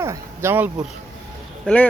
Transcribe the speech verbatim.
জামালপুর তাহলে